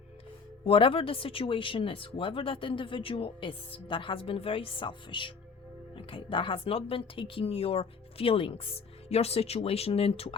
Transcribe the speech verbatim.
Whatever the situation is, whoever that individual is that has been very selfish, okay, that has not been taking your feelings, your situation into